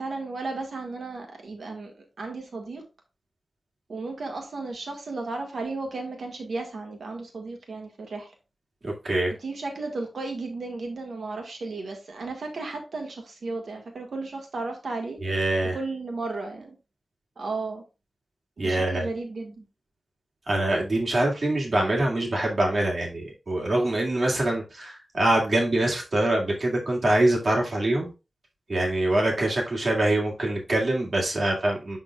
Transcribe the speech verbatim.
فعلا ولا بسعى ان انا يبقى م- عندي صديق، وممكن اصلا الشخص اللي اتعرف عليه هو كان ما كانش بيسعى ان يبقى عنده صديق يعني في الرحلة، اوكي. وبتيجي بشكل تلقائي جدا جدا وما اعرفش ليه. بس انا فاكرة حتى الشخصيات، يعني فاكرة كل شخص اتعرفت عليه في ياه كل مرة يعني. اه، بشكل ياه غريب جدا. انا دي مش عارف ليه مش بعملها ومش بحب اعملها يعني، رغم ان مثلا قعد جنبي ناس في الطياره قبل كده كنت عايز اتعرف عليهم يعني، ولا كان شكله شبهي وممكن نتكلم، بس انا فاهم